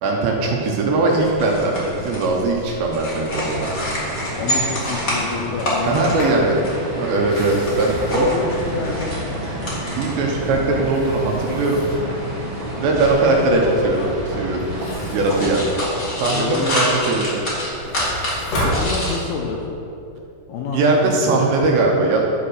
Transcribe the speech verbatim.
Ben tabii çok izledim ama ilk ben tabii. Bütün Dağız'da ilk çıkan ben tabii. Aha da geldi. Evet, evet. Ben ilk dönüşü karakterin olduğunu hatırlıyorum. Ve ben o karakteri çok seviyorum. Seviyorum. Yaratıya. Sahnelerini çok seviyorum. Bir yerde sahnede galiba ya.